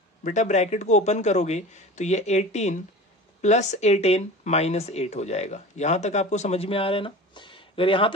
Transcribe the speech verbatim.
बेटा ब्रैकेट को ओपन करोगे तो ये eighteen plus eighteen minus eight हो जाएगा। यहां तक आपको समझ में आ रहा है ना? अगर यहां